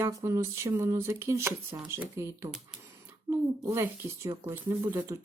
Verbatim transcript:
як воно, з чим воно закінчиться, аж який ітог. Ну, легкістю якоюсь, не буде тут